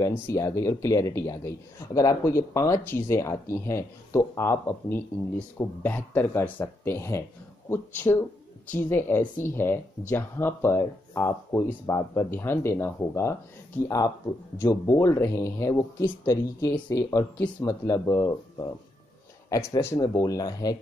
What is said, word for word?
Fluency आ गई और clarity आ गई। अगर आपको ये पांच चीज़ें आती हैं तो आप अपनी इंग्लिश को बेहतर कर सकते हैं। कुछ चीज़ें ऐसी है जहाँ पर आपको इस बात पर ध्यान देना होगा कि आप जो बोल रहे हैं वो किस तरीके से और किस मतलब एक्सप्रेशन में बोलना है,